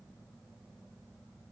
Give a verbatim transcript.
(no speech)